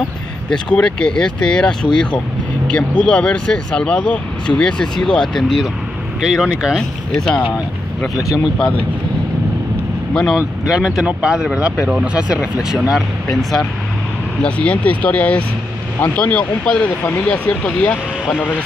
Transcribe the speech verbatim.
descubre que este era su hijo, quien pudo haberse salvado si hubiese sido atendido. Qué irónica, ¿eh? Esa reflexión muy padre. Bueno, realmente no padre, ¿verdad? Pero nos hace reflexionar, pensar. La siguiente historia es: Antonio, un padre de familia, cierto día, cuando regresó